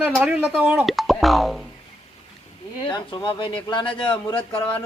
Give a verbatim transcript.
લારીઓ લેતા ઓળો એમ સોમાભાઈ એકલા ને જ મુહૂર્ત કરવાનું